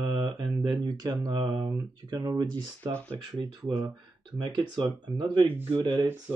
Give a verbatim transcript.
uh, and then you can um, you can already start actually to uh, to make it. So I'm, I'm not very good at it, so